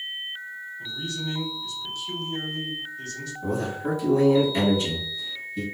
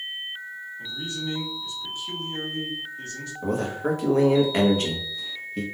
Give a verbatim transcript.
Well, the Herculean energy. He